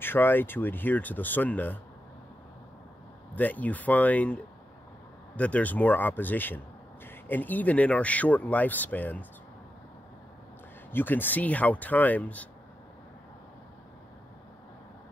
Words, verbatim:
try to adhere to the sunnah that you find that there's more opposition. And even in our short lifespans, you can see how times